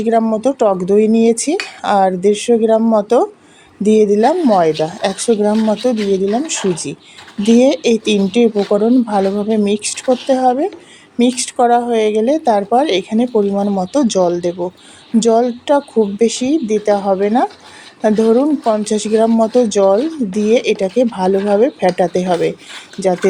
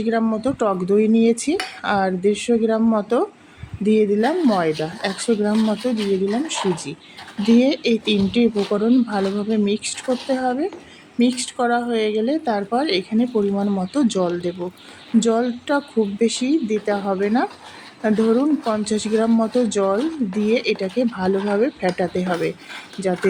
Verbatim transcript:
গ্রাম মতো টক দই নিয়েছি আর দেড়শো গ্রাম মতো দিয়ে দিলাম ময়দা, একশো গ্রাম মতো দিয়ে দিলাম সুজি, দিয়ে এই তিনটে উপকরণ ভালোভাবে মিক্সড করতে হবে। মিক্সড করা হয়ে গেলে তারপর এখানে পরিমাণ মতো জল দেব। জলটা খুব বেশি দিতে হবে না, ধরুন পঞ্চাশ গ্রাম মতো জল দিয়ে এটাকে ভালোভাবে ফেটাতে হবে যাতে